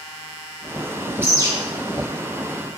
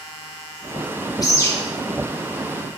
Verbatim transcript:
(no speech)